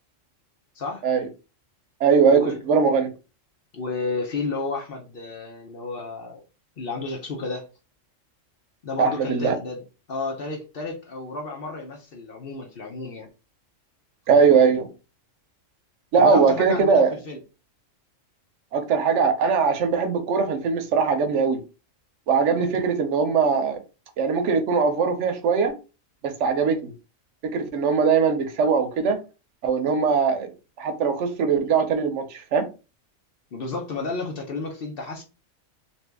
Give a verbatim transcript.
صح؟ ايوه ايوه ايوه، كزبره مغني. وفي اللي هو احمد، آه، اللي هو اللي عنده شكسوكه ده، ده برضو احمد كان تالت، الله. ده اه تالت تالت او رابع مره يمثل عموما في العموم يعني. ايوه ايوه. لا طب ايه اكتر هو حاجه كده عجبتك في كده. الفيلم؟ اكتر حاجه انا عشان بحب الكوره، فالفيلم الصراحه عجبني قوي. وعجبني فكره ان هم يعني ممكن يكونوا افوروا فيها شويه، بس عجبتني فكره ان هم دايما بيكسبوا او كده، او ان هم حتى لو خسروا بيرجعوا تاني للماتش، فاهم. بالظبط، ما ده اللي كنت هكلمك فيه. انت حاسس